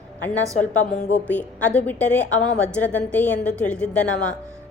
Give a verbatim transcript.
ಅಣ್ಣ ಸ್ವಲ್ಪ ಮುಂಗೋಪಿ. ಅದು ಬಿಟ್ಟರೆ ಅವ ವಜ್ರದಂತೆ ಎಂದು ತಿಳಿದಿದ್ದನವ.